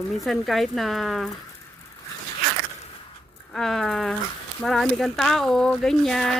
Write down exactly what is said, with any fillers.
Minsan kahit na uh, marami kang tao, ganyan,